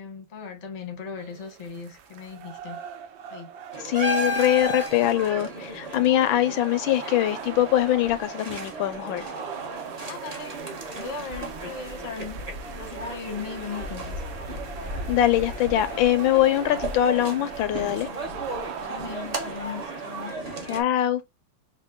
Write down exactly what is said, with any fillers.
Pagar también para ver esas series que me dijiste. Ahí. Sí, re, re pega luego. Amiga, avísame si es que ves, tipo, puedes venir a casa también y podemos ver. Dale, ya está ya. Eh, me voy un ratito, hablamos más tarde, dale. Chao.